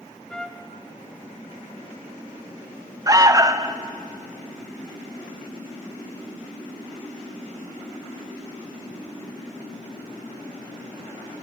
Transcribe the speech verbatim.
(no speech)